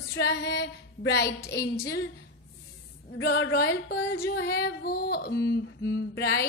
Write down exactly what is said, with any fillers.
दूसरा है bright angel. Royal Perl जो है वो ब्राइट